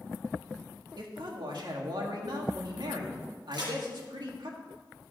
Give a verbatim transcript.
If Pugwash had a watery mouth when he married, I guess it's pretty pu-